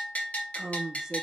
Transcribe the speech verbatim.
Comme c'est